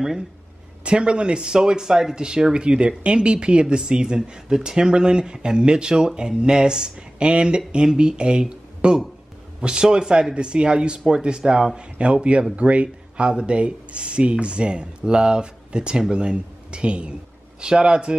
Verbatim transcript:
Timberland is so excited to share with you their M V P of the season, the Timberland and Mitchell and Ness and N B A boot. We're so excited to see how you sport this style and hope you have a great holiday season. Love, the Timberland team. Shout out to